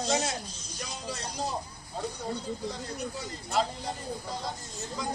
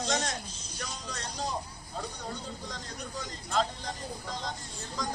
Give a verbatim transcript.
ఎన్నో అడుగులు అడుగులని ఎదుర్కొని లాఠీలని